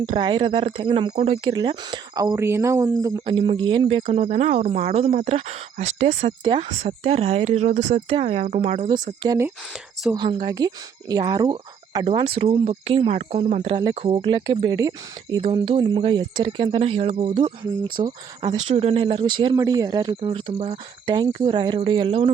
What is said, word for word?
ರಾಯರು ಅದಾರ ಹೆಂಗೆ ನಂಬ್ಕೊಂಡು ಹೋಗಿರಲಿಲ್ಲ, ಅವ್ರು ಏನೋ ಒಂದು ನಿಮಗೆ ಏನು ಬೇಕು ಅನ್ನೋದನ್ನು ಅವ್ರು ಮಾಡೋದು ಮಾತ್ರ ಅಷ್ಟೇ ಸತ್ಯ ಸತ್ಯ ರಾಯರಿರೋದು ಸತ್ಯ, ಅವರು ಮಾಡೋದು ಸತ್ಯನೇ. ಸೊ ಹಾಗಾಗಿ ಯಾರೂ ಅಡ್ವಾನ್ಸ್ ರೂಮ್ ಬುಕ್ಕಿಂಗ್ ಮಾಡ್ಕೊಂಡು ಮಂತ್ರಾಲಯಕ್ಕೆ ಹೋಗ್ಲಿಕ್ಕೆ ಬೇಡಿ, ಇದೊಂದು ನಿಮ್ಗೆ ಎಚ್ಚರಿಕೆ ಅಂತಲೇ ಹೇಳ್ಬೋದು. ಸೊ ಆದಷ್ಟು ವಿಡಿಯೋನ ಎಲ್ಲರಿಗೂ ಶೇರ್ ಮಾಡಿ. ಯಾರ್ಯಾರು ನೋಡ್ರಿ ತುಂಬ ಥ್ಯಾಂಕ್ ಯು. ರಾಯರ ವಿಡಿಯೋ ಎಲ್ಲವೂ